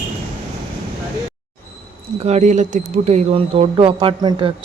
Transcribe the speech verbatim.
ಗಾಡಿ ಎಲ್ಲ ತೆಗ್ದ್ಬಿಟ್ಟು ಇದು ಒಂದು ದೊಡ್ಡ ಅಪಾರ್ಟ್ಮೆಂಟ್